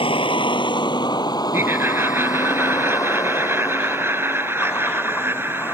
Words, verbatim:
(no speech)